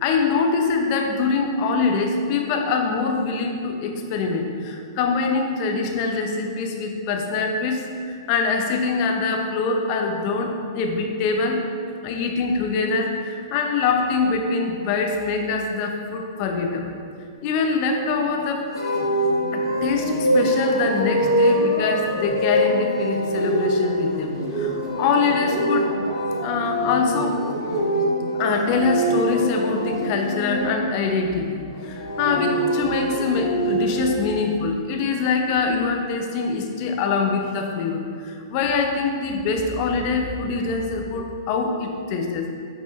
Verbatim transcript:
I noticed that during holidays, people are more willing to experiment, combining traditional recipes with personal twists and uh, sitting on the floor or ground a big table, uh, eating together and laughing between bites make us the food forgettable. Even leftover the taste special the next day because they carry the feeling celebration with them. Holidays food uh, also uh, tell us stories about the culture and identity, uh, which makes ma- dishes meaningful. It is like uh, you are tasting history along with the flavor. Why I think the best holiday food is just about how it tastes.